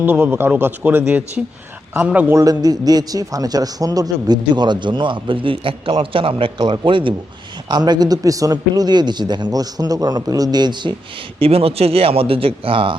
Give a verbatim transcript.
সুন্দরভাবে কারুকাজ করে দিয়েছি। আমরা গোল্ডেন দিয়েছি ফার্নিচারের সৌন্দর্য বৃদ্ধি করার জন্য। আপনি যদি এক কালার চান আমরা এক কালার করে দিব। আমরা কিন্তু পিছনে পিলু দিয়ে দিচ্ছি, দেখেন কত সুন্দর করে আমরা পিলু দিয়েছি। ইভেন হচ্ছে যে আমাদের যে